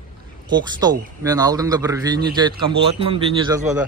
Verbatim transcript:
қоқыстау. Мен алдыңғы бір бейнеде айтқан болатынмын, бейне жазбада.